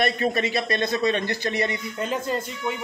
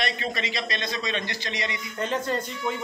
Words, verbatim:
क्यों करी? क्या पहले से कोई रंजिश चली आ रही थी? पहले से ऐसी कोई